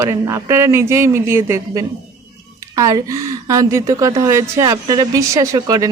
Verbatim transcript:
করেন না, আপনারা নিজেই মিলিয়ে দেখবেন। আর দ্বিতীয় কথা হয়েছে আপনারা বিশ্বাসও করেন